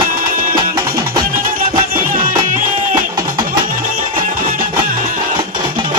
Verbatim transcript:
(no speech)